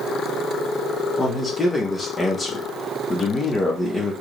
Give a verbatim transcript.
On his giving this answer, the demeanor of the